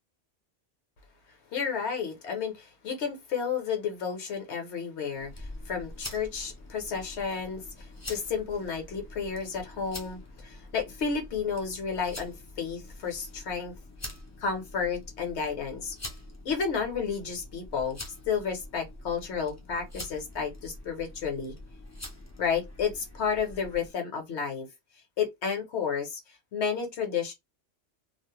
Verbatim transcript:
You're right. I mean, you can feel the devotion everywhere, from church processions to simple nightly prayers at home. Like Filipinos rely on faith for strength, comfort, and guidance. Even non religious people still respect cultural practices tied to spiritually, right? It's part of the rhythm of life. It anchors many traditions